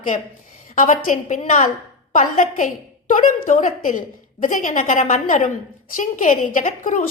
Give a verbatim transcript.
அவற்றின் பின்னால் பல்லக்கை தொடும் தூரத்தில் விஜயநகர மன்னரும் ஸ்ருங்கேரி ஜெகத்குரு